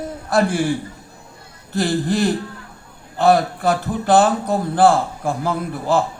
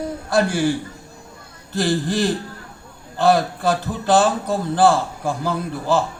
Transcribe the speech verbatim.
อดีตที่หิอาจกระทุตังก้มหน้ากับมังดัว